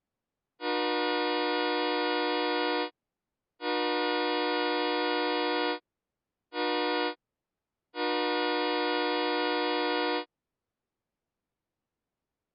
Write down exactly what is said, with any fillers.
(no speech)